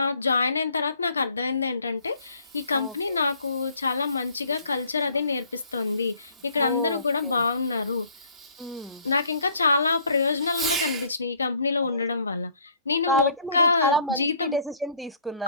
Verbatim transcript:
Join అయిన తర్వాత నాకు అర్థమైంది ఏంటంటే ఈ కంపెనీ నాకు చాలా మంచిగా కల్చర్ అది నేర్పిస్తుంది. ఇక్కడ అందరూ కూడా బాగున్నారు. నాకు ఇంకా చాలా ప్రయోజనాలు కూడా కనిపించినాయి ఈ కంపెనీలో ఉండడం వల్ల. నేను ఒక్క జీతం డెసిషన్ తీసుకున్నా.